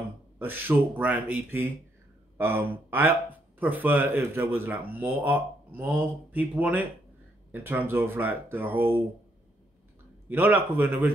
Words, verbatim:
a short grime E P. Um, I prefer if there was like more art, more people on it, in terms of like the whole, you know, like with an original